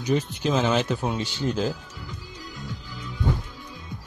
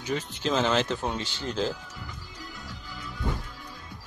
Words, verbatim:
Joysticki mana maytofon ishlaydi.